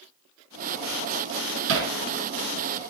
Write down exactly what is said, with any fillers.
(no speech)